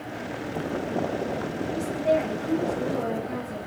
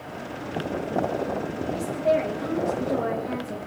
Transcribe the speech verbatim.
Mister Barry, come to the door and answer.